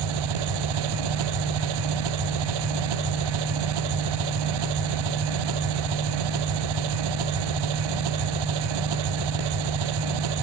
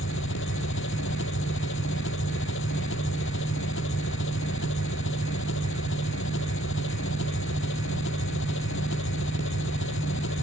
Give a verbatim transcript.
(no speech)